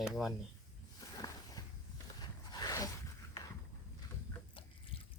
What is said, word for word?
วันนี้